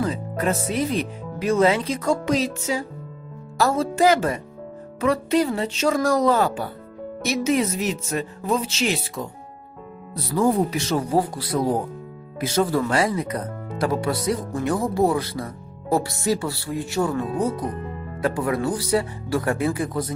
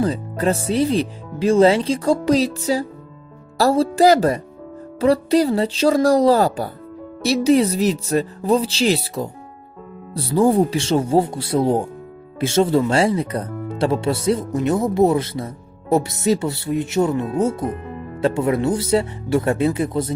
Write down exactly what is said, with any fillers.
красиві біленькі копитця. А у тебе противна чорна лапа. Іди звідси, вовчисько. Знову пішов вовк у село. Пішов до мельника та попросив у нього борошна, обсипав свою чорну руку та повернувся до хатинки козеня.